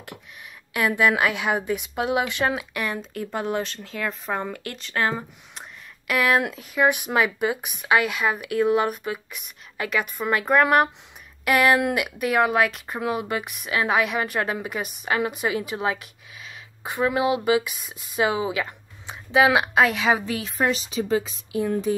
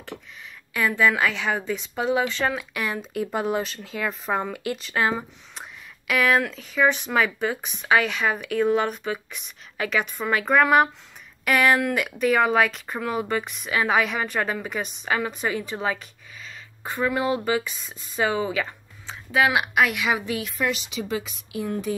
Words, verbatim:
And then I have this body lotion and a body lotion here from H and M. And here's my books. I have a lot of books I got from my grandma. And they are like criminal books, and I haven't read them because I'm not so into like criminal books. So yeah. Then I have the first two books in the